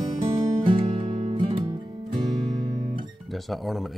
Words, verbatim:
There's that ornament